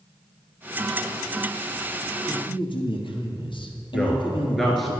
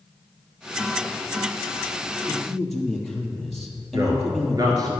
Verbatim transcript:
People do make comments, and you No, could be not